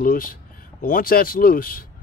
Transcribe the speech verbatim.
loose. But once that's loose,